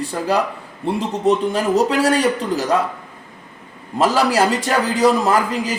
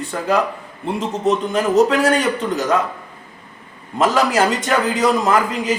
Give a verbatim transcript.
దిశగా ముందుకు పోతుందని ఓపెన్గానే చెప్తుండు కదా. మళ్ళీ మీ అమిత్ షా వీడియోను మార్పింగ్ చేసి